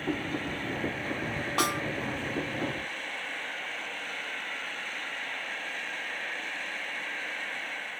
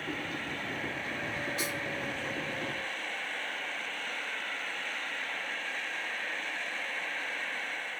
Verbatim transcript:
(no speech)